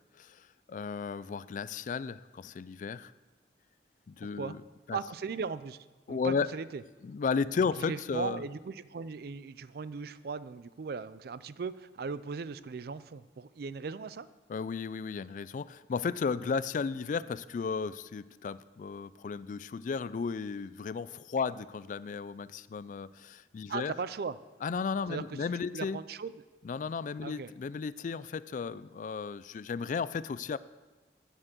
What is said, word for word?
heu, voire glacial quand c'est l'hiver, de Pourquoi? Ah, quand pass c'est l'hiver en plus, pas quand ouais, c'est l'été? bah, l'été en Donc il fait fait, froid heu et du coup tu prends une et et tu prends une douche froide, donc du coup voilà, donc c'est un petit peu à l'opposé de ce que les gens font. Pour il y a une raison à ça? Heu, oui, oui, oui, il y a une raison. Mais en fait, heu, glacial l'hiver parce que, heu, c'est peut-être un p heu, problème de chaudière. L'eau est vraiment froide quand je la mets au maximum, heu, Ah, tu as l'hiver. pas le choix? Ah non, non, non, C'est-à-dire même que si même tu veux la l'été. prendre chaude Non, non, non, même ah, l'ét OK. même l'été en fait, heu heu, je j'aimerais en fait aussi a